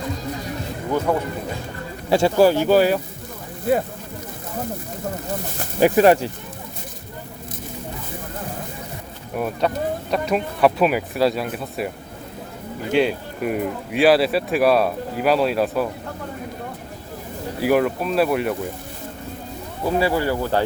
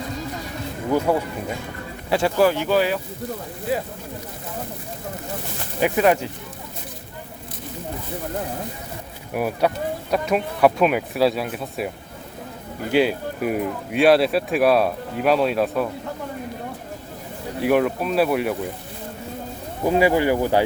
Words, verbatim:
이거 사고 싶은데. 아, 제 거 이거예요? 예. 엑스라지. 어, 짝, 짝퉁? 가품 엑스라지 한 개 샀어요. 이게 그 위아래 세트가 이만 원이라서 이걸로 뽐내보려고요. 뽐내보려고 나이